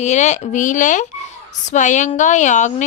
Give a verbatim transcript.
వీరే వీలే స్వయంగా ఈ ఆజ్ఞ